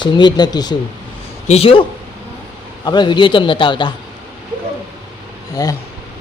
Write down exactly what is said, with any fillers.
સુમિત ને કિશુ કિશુ આપણે વિડીયો ચમ નતા આવતા હે